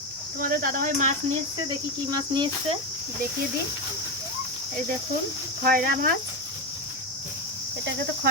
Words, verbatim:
তোমাদের দাদাভাই মাছ নিয়ে এসছে, দেখি কি মাছ নিয়ে এসছে দেখিয়ে দিই। এই দেখুন খয়রা মাছ, এটাকে তো